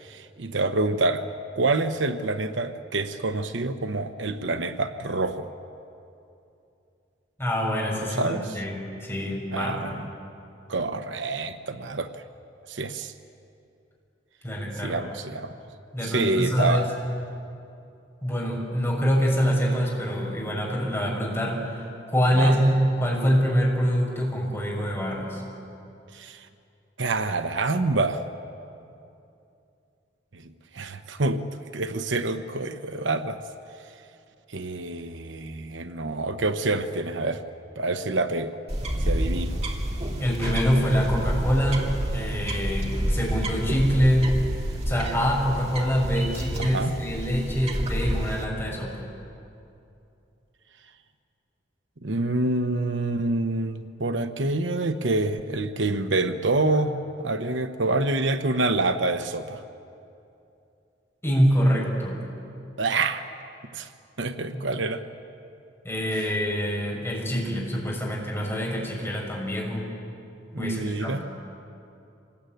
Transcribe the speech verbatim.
Y te va a preguntar, ¿cuál es el planeta que es conocido como el planeta rojo? Ah, bueno, ese ¿Lo sí me la sabes? sé. Sí, Marte. Ah, correcto, Marte. Así es. Dale, claro. Sigamos, sigamos. De pronto Sí, sabes. está. Bueno, no creo que esta la sepas, pero igual la, la voy a preguntar. ¿Cuál es, Ajá. cuál fue el primer producto con código de barras? ¡Caramba! El punto que pusieron código de barras. Eh, no, ¿qué opciones tienes? A ver, para ver si la pego, si adivino. El primero fue la Coca-Cola, eh, segundo chicle, o sea, A, Coca-Cola, B, chicles, Ajá. C, leche, D, una lata de sopa. Mm, por aquello de que el que inventó habría que probar, yo diría que una lata de sopa. Incorrecto. ¿Cuál era? Eh, el chicle, supuestamente, no sabía que el chicle era tan viejo. Hubiese dicho. Mira.